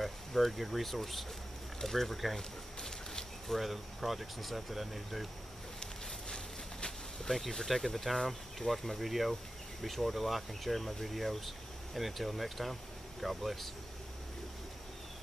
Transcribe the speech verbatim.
A very good resource of River King for other projects and stuff that I need to do. So thank you for taking the time to watch my video. Be sure to like and share my videos. And until next time, God bless.